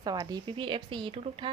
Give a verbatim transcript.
สวัสดีพี่พี่ เอฟ ซี ทุกทุกท่าน